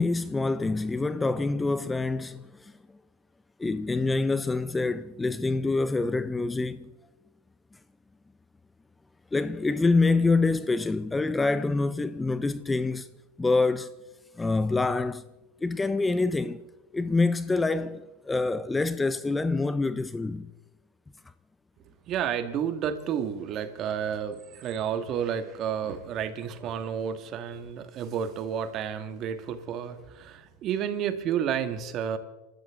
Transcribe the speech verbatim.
These small things, even talking to a friends, e- enjoying a sunset, listening to your favorite music, like it will make your day special. I will try to notice, notice things, birds, uh, plants. It can be anything. It makes the life uh, less stressful and more beautiful. Yeah, I do that too. Like uh, like I also like uh, writing small notes and about what I am grateful for, even a few lines. Uh,